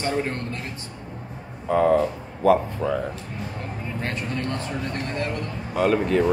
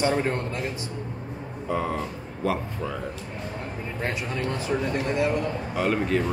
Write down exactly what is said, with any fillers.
How are we doing with the nuggets? Uh, waffle fried. Uh, we need ranch or honey mustard or anything like that with them? Uh, let me get